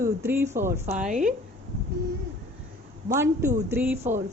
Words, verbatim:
two, three, four, five. One, two, three, four.